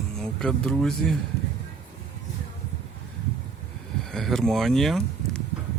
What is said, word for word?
Ну-ка, друзі. Германія.